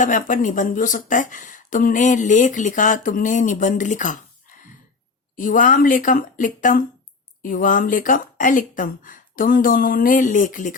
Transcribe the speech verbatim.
मतलब यहाँ पर निबंध भी हो सकता है। तुमने लेख लिखा, तुमने निबंध लिखा। युवाम लेखम लिखतम, युवाम लेखम अलिखतम, तुम दोनों ने लेख लिखा।